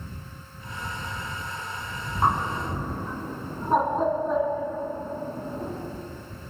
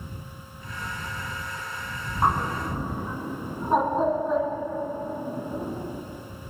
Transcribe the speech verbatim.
(no speech)